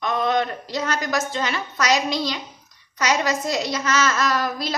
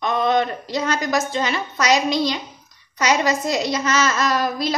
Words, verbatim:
और यहाँ पे बस जो है ना फायर नहीं है, फायर वैसे यहाँ व्हील